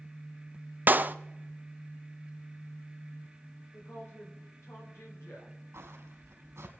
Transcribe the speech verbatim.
They called him Tom Jig Jack.